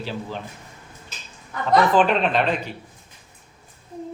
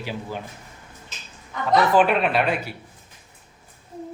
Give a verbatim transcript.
പോവാണ്. അപ്പൊ ഫോട്ടോ എടുക്കണ്ട, അവിടെ വെക്കി.